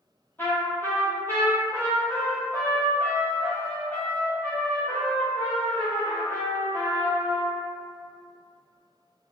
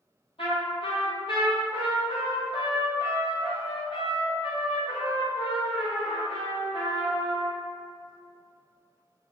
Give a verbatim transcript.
(no speech)